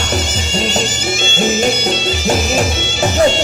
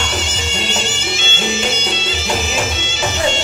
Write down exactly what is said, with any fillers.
(no speech)